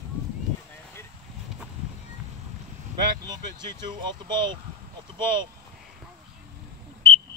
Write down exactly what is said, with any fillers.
Back a little bit, G two, off the ball, off the ball.